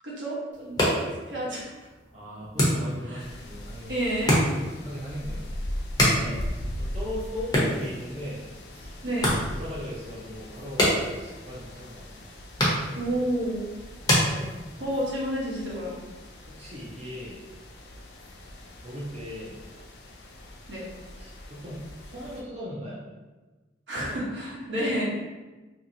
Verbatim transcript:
그쵸? 좀 연습해야지. 아, 예. 또, 또, 게 있는데. 네. 들어가져 있어가지고, 바로. 오. 더 질문해 주시더라고요. 혹시 이게, 먹을 때. 네. 보통 손으로 뜯어먹나요? 네.